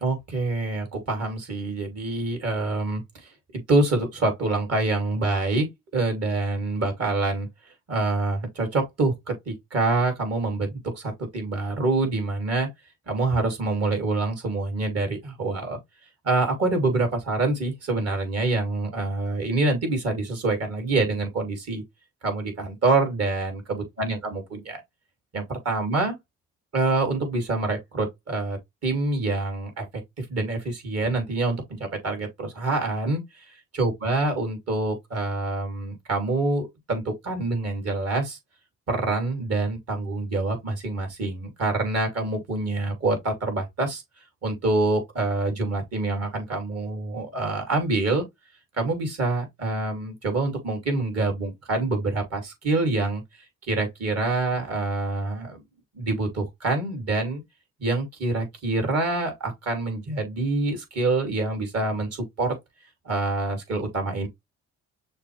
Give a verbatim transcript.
Oke, aku paham sih. Jadi, mmm, itu suatu suatu langkah yang baik, eee, dan bakalan, eee, cocok tuh ketika kamu membentuk satu tim baru, di mana kamu harus memulai ulang semuanya dari awal. Eee, aku ada beberapa saran sih sebenarnya yang, eee, ini nanti bisa disesuaikan lagi ya dengan kondisi kamu di kantor dan kebutuhan yang kamu punya. Yang pertama, Eee, untuk bisa merekrut, eee, tim yang efektif dan efisien nantinya untuk mencapai target perusahaan, coba untuk, mmm, kamu tentukan dengan jelas peran dan tanggung jawab masing-masing. Karena kamu punya kuota terbatas untuk, eee, jumlah tim yang akan kamu, eee, ambil, kamu bisa, mmm, coba untuk mungkin menggabungkan beberapa skill yang kira-kira, eee dibutuhkan dan yang kira-kira akan menjadi skill yang bisa men-support, eee, skill utama ini.